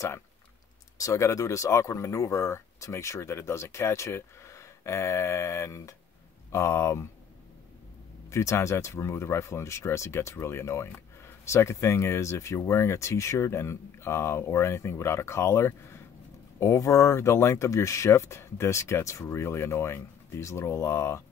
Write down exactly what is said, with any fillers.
time. So I got to do this awkward maneuver to make sure that it doesn't catch it. And um, a few times I had to remove the rifle under stress. It gets really annoying. Second thing is, if you're wearing a t-shirt and uh, or anything without a collar, over the length of your shift, this gets really annoying. These little uh,